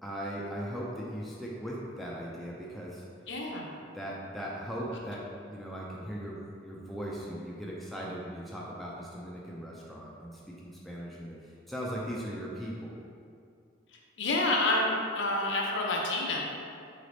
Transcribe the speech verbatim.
I I hope that you stick with that idea because that that hope that you know I can hear your your voice. You, you get excited when you talk about this Dominican restaurant and speaking Spanish, and it sounds like these are your people. Yeah, I'm uh, Afro Latina.